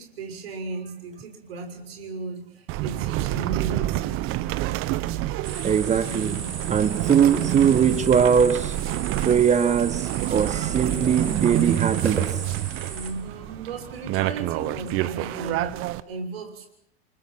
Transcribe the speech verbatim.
patience, they teach gratitude, they teach humility. Exactly. And through through rituals, prayers, or simply daily habits. Mm-hmm. But spirituality Mannequin rollers, often beautiful. involved